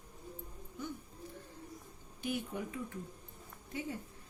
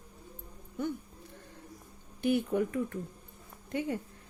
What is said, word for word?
T equal to to, ठीक है।